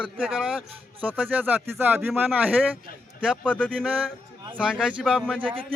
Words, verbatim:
प्रत्येकाला स्वतःच्या जातीचा अभिमान आहे. त्या पद्धतीनं सांगायची बाब म्हणजे की